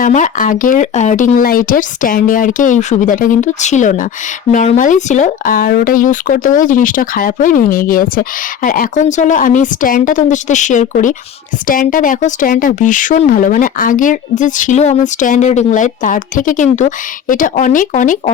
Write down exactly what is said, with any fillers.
আমার আগের রিং লাইটের স্ট্যান্ডে আর কি এই সুবিধাটা কিন্তু ছিল না, নর্মালি ছিল, আর ওটা ইউজ করতে গিয়ে জিনিসটা খারাপ হয়ে ভেঙে গিয়েছে। আর এখন চলো আমি স্ট্যান্ডটা তোমাদের সাথে শেয়ার করি। স্ট্যান্ডটা দেখো, স্ট্যান্ডটা ভীষণ ভালো, মানে আগের যে ছিল আমার স্ট্যান্ডের রিং লাইট তার থেকে কিন্তু এটা অনেক অনেক